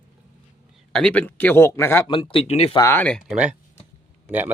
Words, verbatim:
อันนี้เป็นเกียร์หกนะครับมันติดอยู่ในฝาเนี่ยเห็นไหมเนี่ย